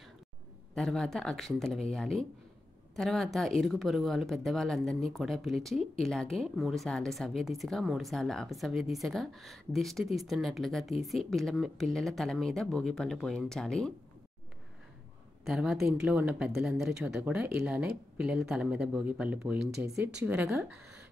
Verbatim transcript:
తర్వాత అక్షింతలు వేయాలి. తర్వాత ఇరుగు పొరుగు వాళ్ళు పెద్దవాళ్ళందరినీ కూడా పిలిచి ఇలాగే మూడు సార్లు సవ్య దిశగా మూడు సార్లు అపసవ్య దిశగా దిష్టి తీస్తున్నట్లుగా తీసి పిల్ల పిల్లల తల మీద భోగిపళ్ళు పోయించాలి. తర్వాత ఇంట్లో ఉన్న పెద్దలందరి చేత కూడా ఇలానే పిల్లల తల మీద భోగిపళ్ళు పోయించేసి చివరగా